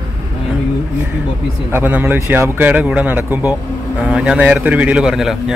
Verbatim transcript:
അപ്പം നമ്മൾ ഷിയാബുക്കയുടെ കൂടെ നടക്കുമ്പോൾ ഞാൻ നേരത്തെ ഒരു വീഡിയോയിൽ പറഞ്ഞല്ലോ,